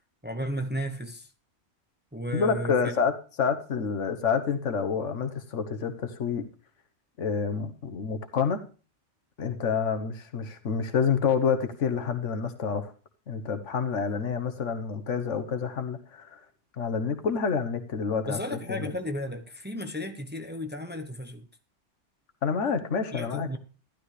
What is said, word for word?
وعقبال ما تنافس خد بالك آه، وفي. ساعات ساعات ال- ساعات انت لو عملت استراتيجيات تسويق آه، م- متقنة. انت مش مش مش لازم تقعد وقت كتير لحد ما الناس تعرفك. انت بحملة إعلانية مثلا ممتازة أو كذا حملة على النت، كل حاجة على النت دلوقتي بس على أقول لك السوشيال حاجة، ميديا. خلي بالك في مشاريع كتير قوي اتعملت وفشلت. أنا معاك، ماشي، أنا لاحظ معاك.